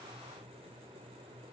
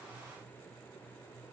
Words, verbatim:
(no speech)